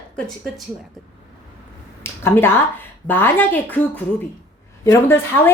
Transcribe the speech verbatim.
끝이 끝인 거야. 끝. 갑니다. 만약에 그 그룹이 여러분들 사회